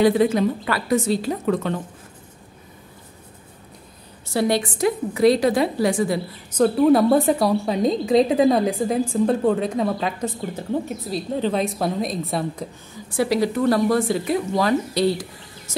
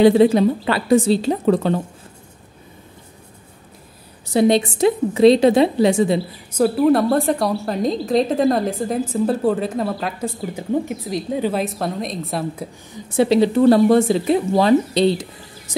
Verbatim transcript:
எழுதுறதுக்கு நம்ம ப்ராக்டிஸ் வீட்டில் கொடுக்கணும். So next greater than lesser தென். ஸோ டூ நம்பர்ஸை கவுண்ட் பண்ணி கிரேட்டர் தென் ஆர் லெஸர் தென் சிம்பிள் போடுறதுக்கு நம்ம ப்ராக்டிஸ் கொடுத்துருக்கணும். கிட்ஸ் வீட்டில் ரிவைஸ் பண்ணணும் எக்ஸாமுக்கு. ஸோ இப்போ இங்கே டூ நம்பர்ஸ் இருக்குது, ஒன் எயிட். ஸோ